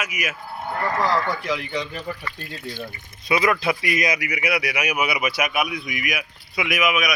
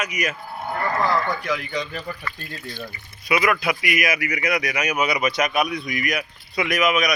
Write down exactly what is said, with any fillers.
ਆ ਗਈ ਆ ਆਪਾਂ ਚਾਲੀ ਕਰਦੇ ਆਪਾਂ ਅਠੱਤੀ ਦੀ ਦੇ ਦਾਂਗੇ। ਸੋ ਵੀਰੋ ਅਠੱਤੀ ਹਜ਼ਾਰ ਦੀ ਵੀਰ ਕਹਿੰਦਾ ਦੇ ਦਾਂਗੇ, ਮਗਰ ਬੱਚਾ ਕੱਲ ਦੀ ਸੂਈ ਵੀ ਆ। ਸੋ ਲੇਵਾ ਵਗੈਰਾ